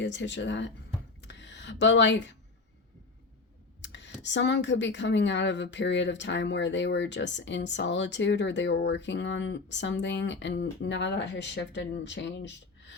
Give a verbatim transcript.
picture that. But like, someone could be coming out of a period of time where they were just in solitude, or they were working on something, and now that has shifted and changed.